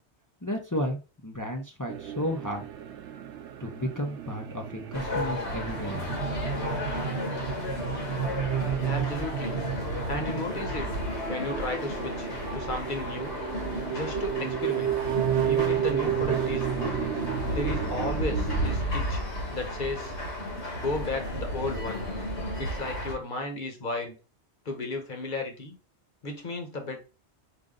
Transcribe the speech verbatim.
That's why brands fight so hard to become part of a customer's everyday life. Absolutely. And you notice it when you try to switch to something new just to experiment. Even if the new product is good, there is always this itch that says, go back to the old one. It's like your mind is wired to believe familiarity, which means the bet-